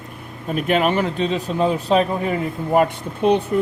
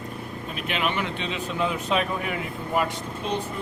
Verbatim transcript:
And again, I'm going to do this another cycle here, and you can watch the pull through.